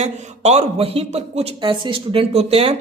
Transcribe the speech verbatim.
और वहीं पर कुछ ऐसे स्टूडेंट होते हैं